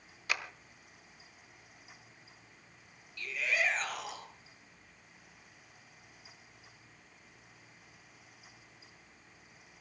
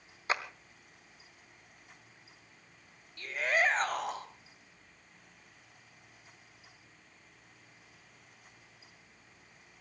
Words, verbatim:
Yeah!